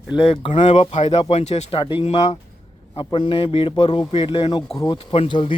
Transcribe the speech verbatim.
એટલે ઘણા એવા ફાયદા પણ છે. સ્ટાર્ટિંગમાં આપણને બેડ પર રોપીએ એટલે એનો ગ્રોથ પણ જલ્દી